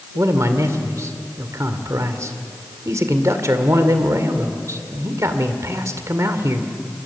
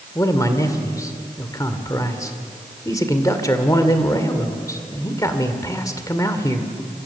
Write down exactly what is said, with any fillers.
One of my nephews, Elkanah Price, he's a conductor on one of them railroads, and he got me a pass to come out here.